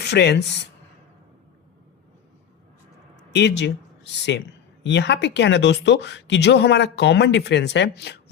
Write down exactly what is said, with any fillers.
Difference is same. यहाँ पे क्या है ना दोस्तों कि जो हमारा कॉमन डिफरेंस है